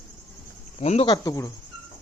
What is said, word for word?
অন্ধকার তো পুরো।